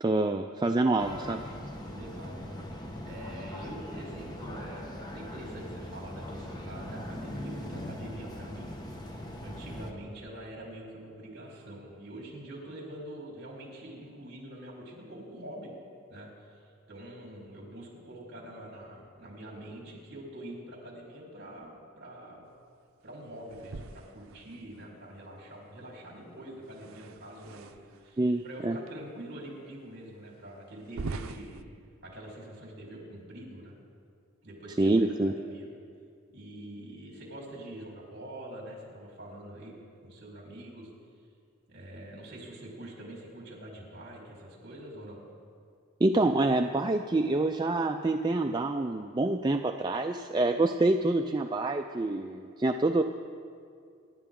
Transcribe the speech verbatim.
Tô fazendo algo, sabe? Beleza. É, eu comecei então a, a inteligência artificial, é um negócio que tá, tá muito para cadeia para mim. Antigamente ela era meio que uma obrigação e hoje em dia eu tô levando realmente incluindo na minha rotina como um hobby, né? Então eu busco colocar na, na, na minha mente que eu tô indo para academia para para para um hobby mesmo, para curtir, né? Para relaxar, relaxar depois da academia no caso, mas Sim, para eu ficar é. tranquilo ali comigo mesmo, né? Para aquele dever de, aquela sensação de dever cumprido, né? Depois que termina Sim, a sim. academia. E você gosta de jogar bola, né? Você tava falando aí com os seus amigos. É, não sei se você curte também, você curte andar de bike, essas coisas ou não? Então, é, bike eu já tentei andar um bom tempo atrás, é, gostei tudo, tinha bike, tinha tudo